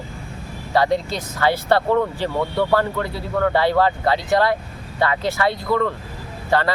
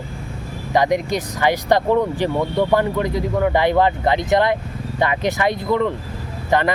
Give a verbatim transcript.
তাদেরকে শায়েস্তা করুন, যে মদ্যপান করে যদি কোনো ড্রাইভার গাড়ি চালায় তাকে সাইজ করুন, তা না